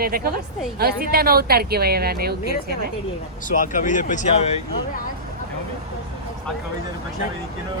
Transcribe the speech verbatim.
સીતાનો અવતાર કહેવાય એને, એવું કહે છે ને. સો આ કવિ જે પછી આવે આ કવિ જે પછી આવે